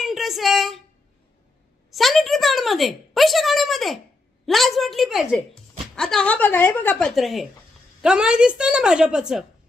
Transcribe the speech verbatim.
Interest आहे sanitary pad मध्ये पैसे काढण्यामध्ये? लाज वाटली पाहिजे. आता हा बघा, हे बघा पत्र, हे कमाल दिसतंय ना भाजपचं.